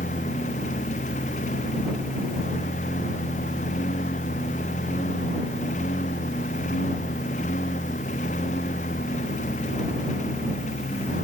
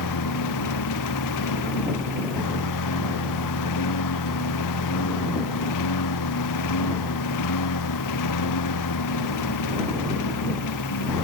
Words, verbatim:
(no speech)